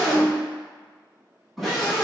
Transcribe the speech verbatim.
(no speech)